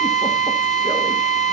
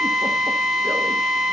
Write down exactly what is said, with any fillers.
Really?